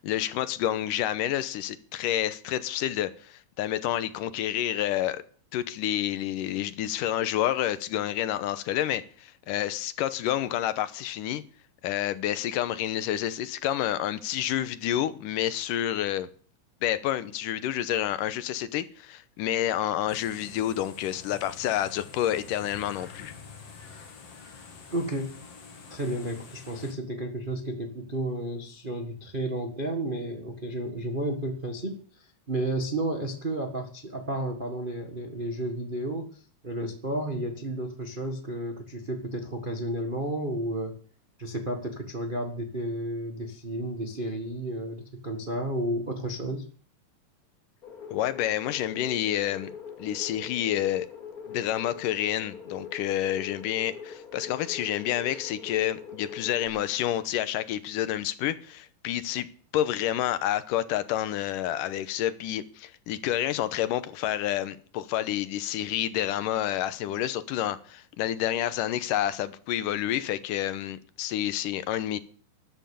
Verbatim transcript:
logiquement, tu gagnes jamais, là. C'est c'est très, c'est très difficile de, d'admettons, aller conquérir euh, tous les, les, les- les différents joueurs. Euh, tu gagnerais dans, dans ce cas-là, mais euh, si- quand tu gagnes ou quand la partie finit, euh, ben, c'est comme rien ne se c'est c'est comme un, un petit jeu vidéo, mais sur. Euh, ben, pas un petit jeu vidéo, je veux dire un, un jeu de société, mais en, en jeu vidéo, donc euh, la partie, elle, dure pas éternellement non plus. Ok, très bien. Bah, écoute, je pensais que c'était quelque chose qui était plutôt euh, sur du très long terme, mais ok, je, je vois un peu le principe. Mais euh, sinon, est-ce que à partir, à part euh, pardon, les, les- les jeux vidéo, euh, le sport, y a-t-il d'autres choses que, que tu fais peut-être occasionnellement ou euh, je sais pas, peut-être que tu regardes des, des, des films, des séries, euh, des trucs comme ça ou autre chose? Ouais, ben moi j'aime bien les, euh, les séries euh, drama coréennes. Donc euh, j'aime bien. Parce qu'en fait, ce que j'aime bien avec, c'est que il y a plusieurs émotions, tu sais, à chaque épisode un petit peu. Puis tu sais pas vraiment à quoi t'attendre euh, avec ça. Puis les Coréens sont très bons pour faire euh, pour faire des, des séries drama euh, à ce niveau-là, surtout dans, dans les dernières années que ça, ça a beaucoup évolué. Fait que euh, c'est, c'est un de mes